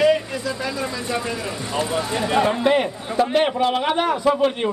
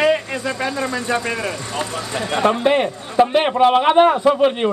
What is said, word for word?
és de prendre menjar pedres. També, també, però a vegades software lliure.